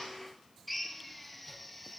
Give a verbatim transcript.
(no speech)